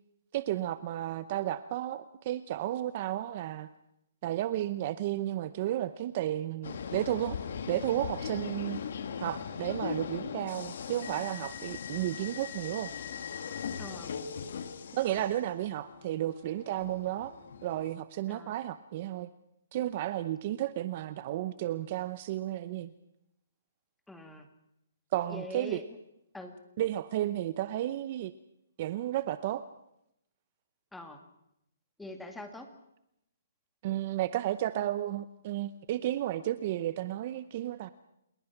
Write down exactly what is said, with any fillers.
Cái trường hợp mà tao gặp á, cái chỗ của tao á là là giáo viên dạy thêm nhưng mà chủ yếu là kiếm tiền để thu hút để thu hút học sinh học để mà được điểm cao chứ không phải là học vì vì kiến thức, mày hiểu không? Ờ, Có nghĩa là đứa nào đi học thì được điểm cao môn đó, rồi học sinh nó à, khoái học vậy thôi, chứ không phải là vì kiến thức để mà đậu trường cao siêu hay là gì. à, Còn cái việc vậy ừ, đi học thêm thì tao thấy vẫn rất là tốt. ờ, vậy tại sao tốt? Ừm, mày có thể cho tao, ừm, ý kiến của mày trước gì rồi tao nói ý kiến của tao.